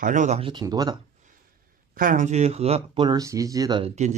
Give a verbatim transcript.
含肉的还是挺多的，看上去和波轮洗衣机的电机